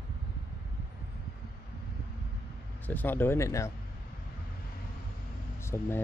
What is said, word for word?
So it's not doing it now. Submit.